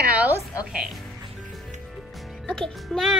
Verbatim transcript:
house. Okay. Okay, now